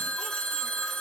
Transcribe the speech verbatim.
(no speech)